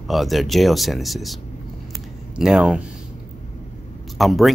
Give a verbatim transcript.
uh, their jail sentences. Now, I'm bringing